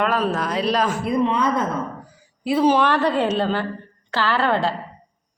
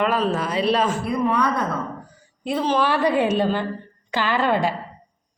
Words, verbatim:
அவ்வளோந்தான் எல்லாம். இது மோதகம். இது மோதகம் இல்லைம்மா, கார வடை.